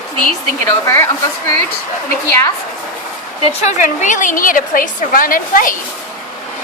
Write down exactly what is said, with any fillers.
Please think it over, Uncle Scrooge, Mickey asked. The children really need a place to run and play.